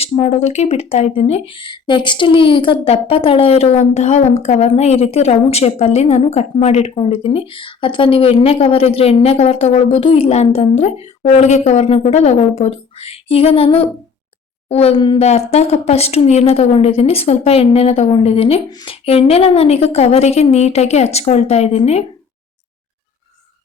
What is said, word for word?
ಮಾಡೋದಕ್ಕೆ ಬಿಡ್ತಾ ಇದ್ದೀನಿ. ನೆಕ್ಸ್ಟ್ ಇಲ್ಲಿ ಈಗ ದಪ್ಪ ತಳ ಇರುವಂತಹ ಒಂದು ಕವರ್ನ ಈ ರೀತಿ ರೌಂಡ್ ಶೇಪಲ್ಲಿ ನಾನು ಕಟ್ ಮಾಡಿ ಇಟ್ಕೊಂಡಿದ್ದೀನಿ. ಅಥವಾ ನೀವು ಎಣ್ಣೆ ಕವರ್ ಇದ್ರೆ ಎಣ್ಣೆ ಕವರ್ ತಗೊಳ್ಬೋದು, ಇಲ್ಲ ಅಂತಂದ್ರೆ ಹೋಳಿಗೆ ಕವರ್ನ ಕೂಡ ತಗೊಳ್ಬೋದು. ಈಗ ನಾನು ಒಂದು ಅರ್ಧ ಕಪ್ಪಷ್ಟು ನೀರನ್ನ ತಗೊಂಡಿದ್ದೀನಿ, ಸ್ವಲ್ಪ ಎಣ್ಣೆನ ತಗೊಂಡಿದ್ದೀನಿ. ಎಣ್ಣೆನ ನಾನೀಗ ಕವರಿಗೆ ನೀಟಾಗಿ ಹಚ್ಕೊಳ್ತಾ ಇದ್ದೀನಿ.